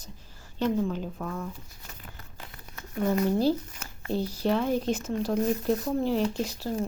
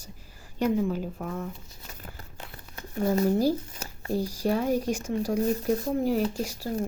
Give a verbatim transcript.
Я не малювала. Але мені, я якісь там доліпки пам'ятаю, якісь то ні.